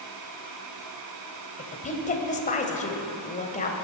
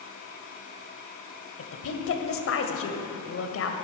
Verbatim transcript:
It can disguise as you. Look out.